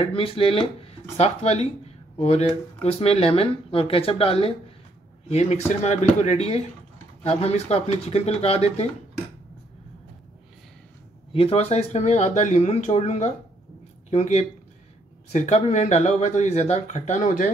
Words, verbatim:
Red मिर्च ले लें सख्त वाली और उसमें लेमन और केचप डाल लें। ये मिक्सचर हमारा बिल्कुल रेडी है। अब हम इसको अपने चिकन पे लगा देते हैं। ये थोड़ा सा इसमें मैं आधा लीमू निचोड़ लूँगा क्योंकि सिरका भी मैंने डाला हुआ है तो ये ज़्यादा खट्टा ना हो जाए।